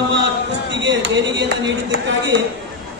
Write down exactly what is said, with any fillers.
ಕುಸ್ತಿಗೆ ದೇಣಿಗೆಯನ್ನು ನೀಡಿದ್ದಕ್ಕಾಗಿ